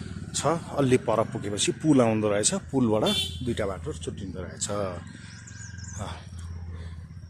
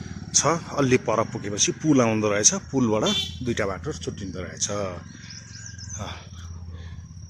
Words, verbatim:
छ। अलि पर पुगेपछि पुल आउँदो रहेछ, पुलबाट दुईटा बाटो छुट्टिँदो रहेछ।